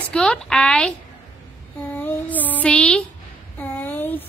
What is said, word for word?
Good. I, I see. I